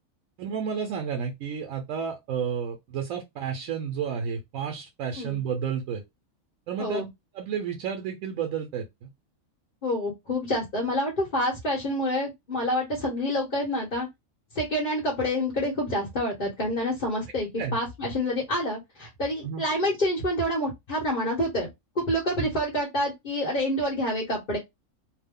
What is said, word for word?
तर मग मला सांगा ना, की आता अ, जसा फॅशन जो आहे, फास्ट फॅशन हं. बदलतोय. तर मग त्यात हो. आपले विचार देखील बदलतायत का? हो, खूप जास्त. मला वाटतं फास्ट फॅशनमुळे मला वाटतं सगळी लोकं आहेत ना आता सेकंड हँड कपड्यांकडे खूप जास्त वळतात. कारण त्यांना समजतंय, की फास्ट फॅशन जरी आलं, तरी हं, हं. क्लायमेट चेंज पण तेवढ्या मोठ्या प्रमाणात होतोय. खूप लोकं प्रिफर करतात, की रेंटवर घ्यावे कपडे.